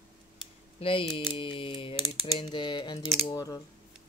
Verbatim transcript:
Lei riprende Andy Warhol.